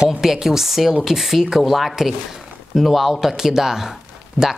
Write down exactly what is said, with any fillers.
romper aqui o selo que fica o lacre no alto aqui da, da